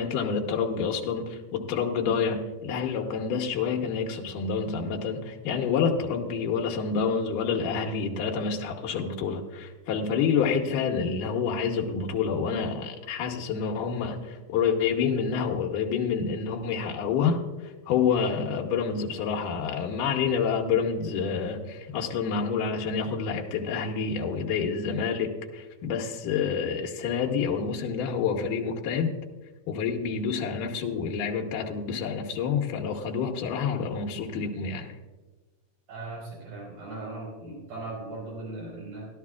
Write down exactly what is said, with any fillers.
يطلع من الترجي اصلا، والترجي ضايع. الاهلي لو كان داس شويه كان هيكسب صن داونز عامه يعني، ولا الترجي ولا صن داونز ولا الاهلي الثلاثه ما يستحقوش البطوله. فالفريق الوحيد فعلا اللي هو عايز البطوله، وانا حاسس ان هم قريبين منها وقريبين من ان هم يحققوها، هو بيراميدز بصراحه. ما علينا بقى، بيراميدز آه، اصلا معمول علشان ياخد لعيبه الاهلي او يضايق الزمالك. بس آه، السنه دي او الموسم ده هو فريق مجتهد، وفريق بيدوس على نفسه، واللعيبه بتاعته بتدوس على نفسهم. فلو خدوها بصراحه هبقى مبسوط ليهم يعني. آه، نفس الكلام، انا انا مقتنع برضه بان إن